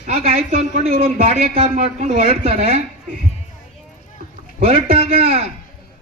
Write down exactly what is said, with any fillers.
ಆಗ ಆಯ್ತು ಅನ್ಕೊಂಡು ಇವ್ರೊಂದು ಬಾಡಿಗೆ ಕಾರ್ ಮಾಡ್ಕೊಂಡು ಹೊರಡ್ತಾರೆ. ಹೊರಟಾಗ